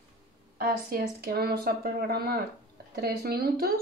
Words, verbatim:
Así es que vamos a programar tres minutos.